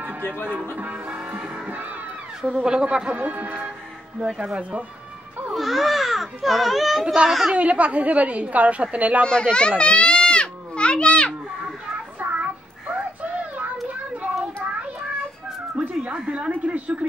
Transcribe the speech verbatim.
সরুগুলোকে পাঠাবো নয়টা বাজবো একটু তাড়াতাড়ি হইলে পাঠাইতে পারি কারোর সাথে নাইলে আমার যাইতে লাগে मुझे याद दिलाने के लिए शुक्रिया